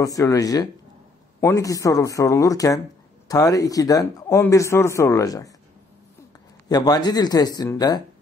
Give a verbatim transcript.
Sosyoloji on iki soru sorulurken tarih ikiden on bir soru sorulacak. Yabancı dil testinde